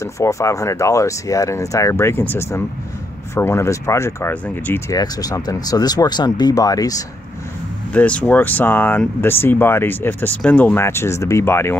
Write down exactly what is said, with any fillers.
than four or five hundred dollars. He had an entire braking system for one of his project cars, I think a G T X or something. So this works on B bodies. This works on the C bodies if the spindle matches the B body one.